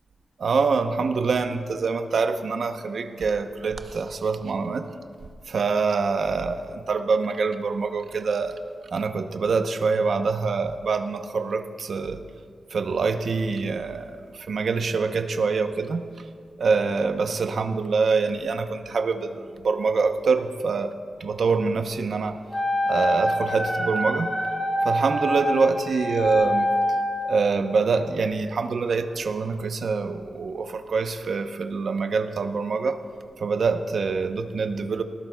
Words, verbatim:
اه الحمد لله. يعني انت زي ما انت عارف ان انا خريج آه، كلية حسابات ومعلومات. فانت عارف بقى مجال البرمجة وكده. انا كنت بدأت شوية بعدها بعد ما اتخرجت آه، في الاي تي، في مجال الشبكات شوية وكده. آه، بس الحمد لله يعني انا كنت حابب البرمجة اكتر، فكنت بطور من نفسي ان انا آه، ادخل حتة البرمجة. فالحمد لله دلوقتي آه، آه، بدأت يعني الحمد لله لقيت شغلانة كويسة وأوفر كويس في في المجال بتاع البرمجة. فبدأت دوت نت ديفلوب